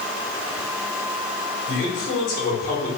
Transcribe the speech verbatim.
The influence of a public